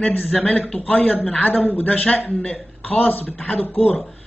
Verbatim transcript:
نادي الزمالك تقيد من عدمه، وده شأن خاص باتحاد الكوره.